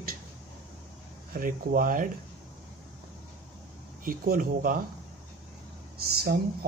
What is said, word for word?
required equal होगा सम